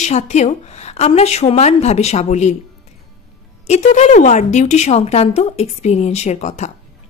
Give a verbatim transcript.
সাথেও আমরা সমানভাবে সাবলীল। এ তো গেল ওয়ার্ড ডিউটি সংক্রান্ত এক্সপিরিয়েন্সের কথা।